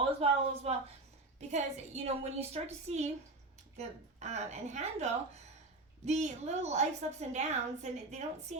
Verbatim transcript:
all is well, all is well. Because, you know, when you start to see the, um, and handle the little life's ups and downs, and they don't seem